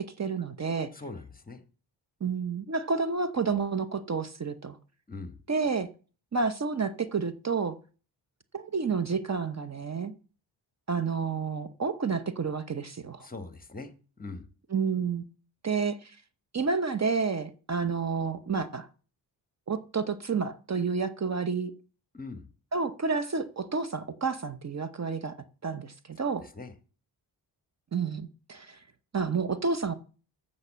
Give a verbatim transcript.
できてるので、そうなんですね。うん、まあ、子供は子供のことをすると。うん。で、まあ、そうなってくると、ふたりの時間がね、あの、多くなってくるわけですよ。そうですね。うん。うん。で、今まで、あの、まあ、夫と妻という役割うん。と、プラスお父さん、お母さんっていう役割があったんですけそうでど、すね。うん。まあ、もうお父さん